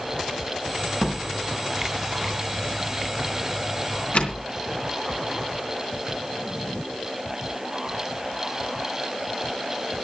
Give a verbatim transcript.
(no speech)